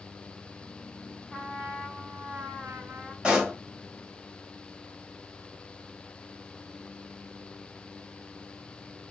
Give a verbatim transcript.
(no speech)